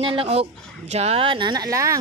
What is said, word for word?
Yan lang, oh. Diyan, anak lang.